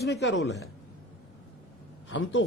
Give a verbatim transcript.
उसमें क्या रोल है? हम तो